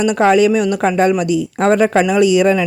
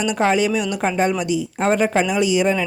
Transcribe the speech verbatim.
എന്ന് കാളിയമ്മ ഒന്ന് കണ്ടാൽ മതി. അവരുടെ കണ്ണുകൾ ഈറൻ